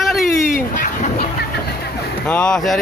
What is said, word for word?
ആ ശരി.